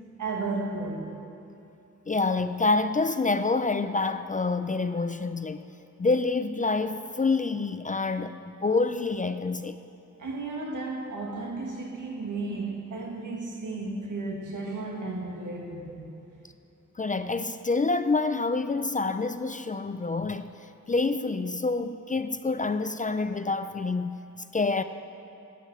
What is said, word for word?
ever could. Yeah, like characters never held back uh, their emotions. Like they lived life fully and boldly, I can say. And you know that authenticity made every scene feel genuine and relatable. Correct. I still admire how even sadness was shown, bro, like playfully, so kids could understand it without feeling scared.